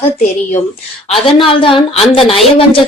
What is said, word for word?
தெரியும். அதனால்தான் அந்த நயவஞ்சக